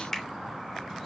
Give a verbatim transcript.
(no speech)